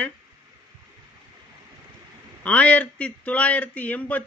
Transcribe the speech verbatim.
ஆயிரத்தி தொள்ளாயிரத்தி எண்பத்தி